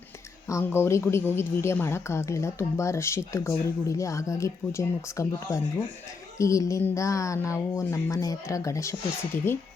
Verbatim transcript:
ಗೌರಿ ಗುಡಿಗೆ ಹೋಗಿದ್ದು ವೀಡಿಯೋ ಮಾಡೋಕ್ಕಾಗಲಿಲ್ಲ, ತುಂಬ ರಶ್ ಇತ್ತು ಗೌರಿ ಗುಡಿಲಿ. ಹಾಗಾಗಿ ಪೂಜೆ ಮುಗಿಸ್ಕೊಂಬಿಟ್ಟು ಬಂದ್ವು. ಈಗ ಇಲ್ಲಿಂದ ನಾವು ನಮ್ಮ ಮನೆ ಹತ್ರ ಗಣೇಶ ಕೂರಿಸಿದ್ದೀವಿ.